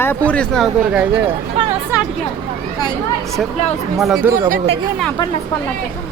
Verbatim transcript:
काय पुरीच ना दुर्गा ग साठ घ्या मला दुर्गा पन्नास पन्नास